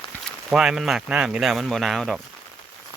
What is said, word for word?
ควายมันหมักน้ำอยู่แล้วมันบ่หนาวดอก